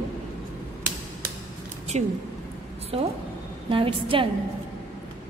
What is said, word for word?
two. So now it's done.